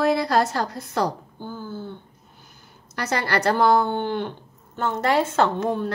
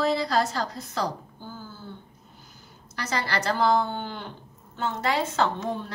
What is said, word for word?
ด้วยนะคะชาวพฤษภอาจารย์อาจจะมองมองได้สองมุมนะ